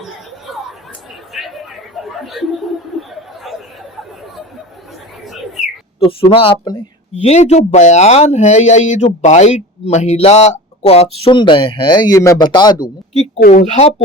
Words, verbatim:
तो सुना आपने, ये जो बयान है या ये जो बाइट महिला को आप सुन रहे हैं, ये मैं बता दूं कि कोल्हापुर